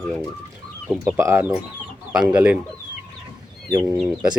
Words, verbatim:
yung kung paano tanggalin yung kasi